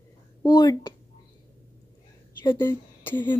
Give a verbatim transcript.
wood. Just